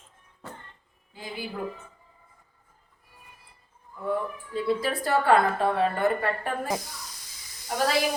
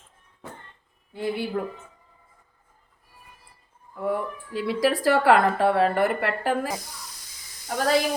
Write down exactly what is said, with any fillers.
Navy blue. അപ്പോൾ limited സ്റ്റോക്കാണ് കേട്ടോ, വേണ്ടവർ പെട്ടെന്ന്. അപ്പോൾ ഈ